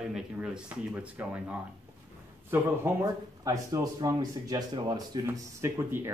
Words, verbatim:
and they can really see what's going on. So for the homework, I still strongly suggest to a lot of students stick with the